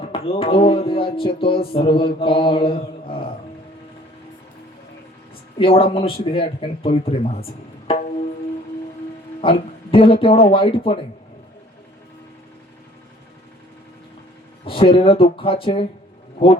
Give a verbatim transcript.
जो तो सर्व काळ. एवढा मनुष्य देह या ठिकाणी पवित्र आहे महाराज. आणि देह तेवढा वाईट पण आहे. शरीर दुःखाचे